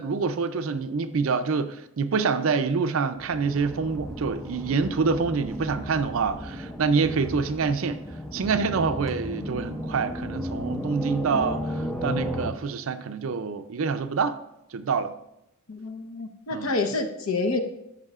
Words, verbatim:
如果说就是你你比较就是你不想在一路上看那些风就沿途的风景你不想看的话，那你也可以坐新干线。新干线的话会就会很快，可能从东京到到那个富士山可能就一个小时不到就到了。嗯，那它也是捷运。